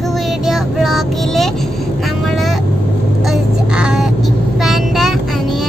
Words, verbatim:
video ബ്ലോഗിൽ നമ്മൾ ഇപ്പൻ്റെ അനിയ